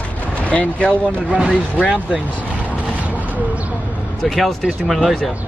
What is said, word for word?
And Cal wanted one of these round things. So Cal's testing one of those out.